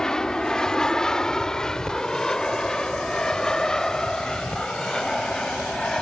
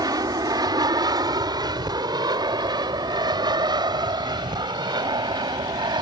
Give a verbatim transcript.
(no speech)